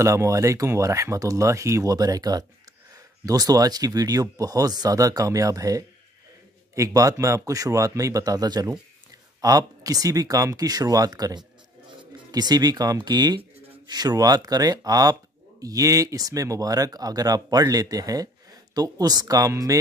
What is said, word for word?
अस्सलामुअलैकुम वरहमतुल्लाहि वबरकातुहू। दोस्तों, आज की वीडियो बहुत ज़्यादा कामयाब है। एक बात मैं आपको शुरुआत में ही बताता चलूँ, आप किसी भी काम की शुरुआत करें किसी भी काम की शुरुआत करें आप ये इसमें मुबारक अगर आप पढ़ लेते हैं तो उस काम में